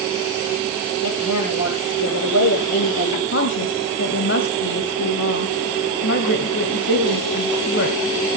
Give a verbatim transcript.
Hannah wants to get away if anybody calls her, but it must be too long. Margaret didn't finish her work